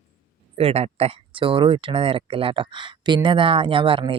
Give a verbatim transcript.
ഇടട്ടെ. ചോറ് ഊറ്റണ തിരക്കില്ല കേട്ടോ. പിന്നെ അതാ ഞാൻ പറഞ്ഞില്ലേ